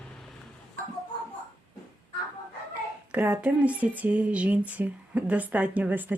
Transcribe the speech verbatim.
Креативності цієї жінці достатньо вистачає.